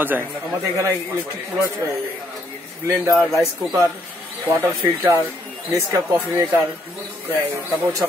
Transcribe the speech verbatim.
আমাদের এখানে electric Blender, rice cooker, water filter, Nescafe coffee maker, তারপর